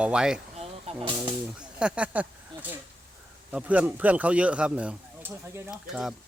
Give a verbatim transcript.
เอาไว้แล้วเพื่อนเพื่อนเขาเยอะครับเนี่ยเพื่อนเขาเยอะเนาะครับ